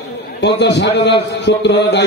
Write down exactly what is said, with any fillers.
পঞ্চাশ ষাট হাজার সত্তর হাজার